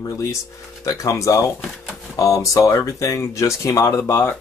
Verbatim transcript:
release that comes out. Um, so everything just came out of the box.